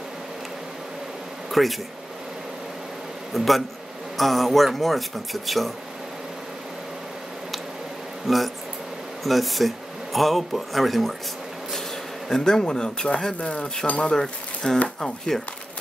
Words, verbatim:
Crazy. But uh, we're more expensive, so let, let's see. I hope everything works. And then what else? I had uh, some other, uh, oh, here.